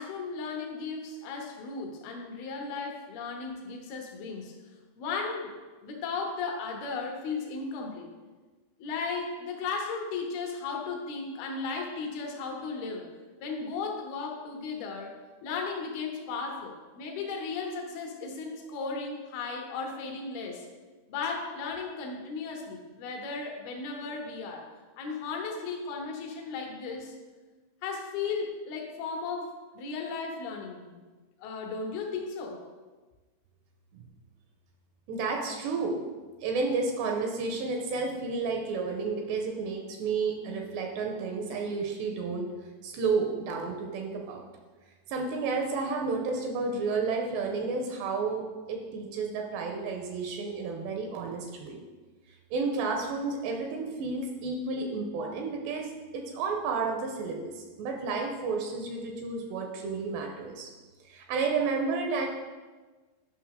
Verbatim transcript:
classroom learning gives us roots and real life learning gives us wings. One without the other feels incomplete. Like the classroom teaches how to think and life teaches how to live. When both work together, learning becomes powerful. Maybe the real success isn't scoring high or failing less, but learning continuously, whether whenever we are. And honestly, conversation like this has feel like form of real life learning. Uh, don't you think so? That's true. Even this conversation itself feel like learning because it makes me reflect on things I usually don't slow down to think about. Something else I have noticed about real life learning is how it teaches the prioritization in a very honest way. In classrooms, everything feels equally important because it's all part of the syllabus, but life forces you to choose what truly matters. And I remember that